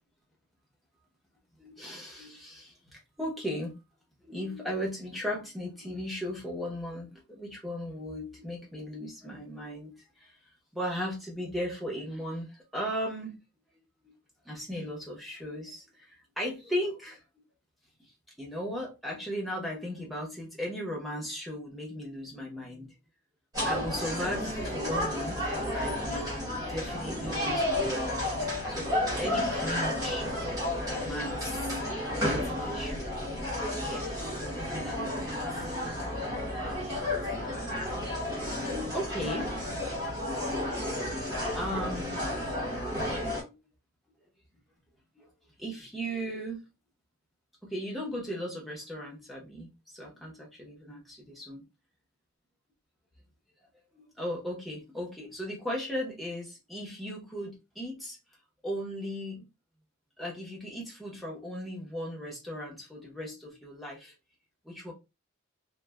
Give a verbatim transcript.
Okay, if I were to be trapped in a T V show for one month, which one would make me lose my mind? But I have to be there for a month. Um, I've seen a lot of shows. I think you know what? Actually, now that I think about it, any romance show would make me lose my mind. I will survive for one month, but I will definitely lose my mind. So any cringe romance romantic show, yeah, and I love it. Okay. Um, if you okay, you don't go to a lot of restaurants, Abby, so I can't actually even ask you this one. Oh, okay, okay. So the question is, if you could eat only, like, if you could eat food from only one restaurant for the rest of your life, which one?